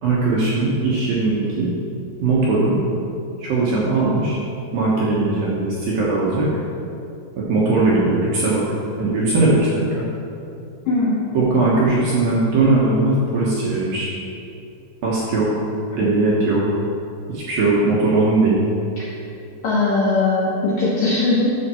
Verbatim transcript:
Arkadaşımın iş yerindeki motoru çalışan almış. Markete gideceğim diye sigara alacak. Bak motorla gidiyor. Lükse bak. Hani yürüsene beş dakika. Sokağın köşesinden döner dönmez polis çevirmiş. Kask yok, ehliyet yok, hiçbir şey yok. Motor onun değil. Aa, bu kötü.